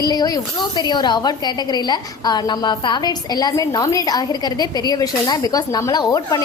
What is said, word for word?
இல்லையோ இவ்வளோ பெரிய ஒரு அவார்ட் கேட்டகரியில் நம்ம ஃபேவரேட்ஸ் எல்லாருமே நாமினேட் ஆகிருக்கிறதே பெரிய விஷயம் தான். பிகாஸ் நம்மளாம் ஓட் பண்ணி